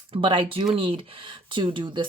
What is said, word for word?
but I do need to do the